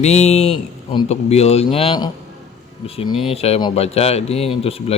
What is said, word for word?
Ini untuk build-nya di sini saya mau baca. Ini untuk sebelah